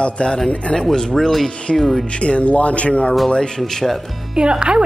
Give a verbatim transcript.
about that, and, and it was really huge in launching our relationship. You know, I would